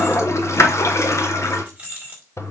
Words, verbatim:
(no speech)